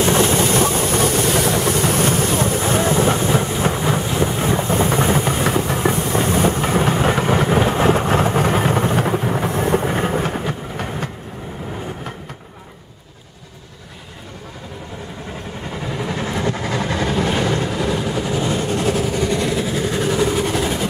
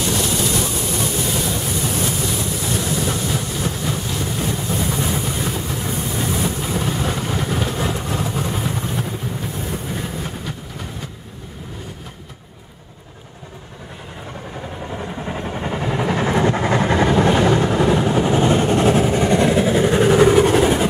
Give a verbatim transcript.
(no speech)